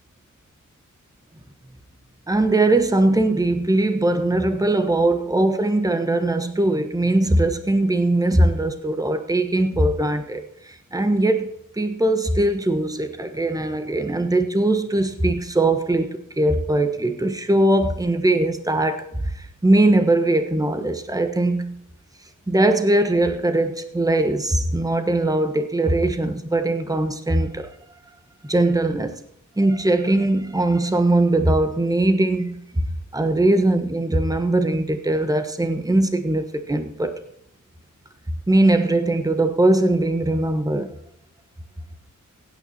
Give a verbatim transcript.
And there is something deeply vulnerable about offering tenderness to it means risking being misunderstood or taken for granted. And yet people still choose it again and again. And they choose to speak softly, to care quietly, to show up in ways that may never be acknowledged. I think that's where real courage lies, not in loud declarations, but in constant gentleness, in checking on someone without needing a reason, in remembering detail that seem insignificant but mean everything to the person being remembered.